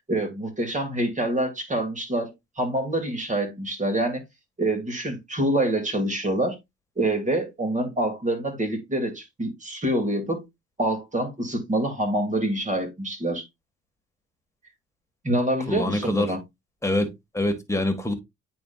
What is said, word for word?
E, muhteşem heykeller çıkarmışlar, hamamlar inşa etmişler. Yani e, düşün, tuğlayla çalışıyorlar e, ve onların altlarına delikler açıp bir su yolu yapıp alttan ısıtmalı hamamları inşa etmişler. İnanabiliyor Kulağa ne musun kadar, buna? evet evet, yani kul